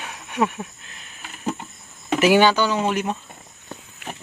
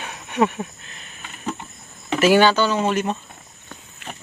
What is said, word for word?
Tingin natin anong huli mo.